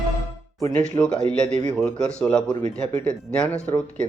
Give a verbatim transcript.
पुण्यश्लोक अहिल्यादेवी होळकर सोलापूर विद्यापीठ ज्ञानस्रोत केंद्र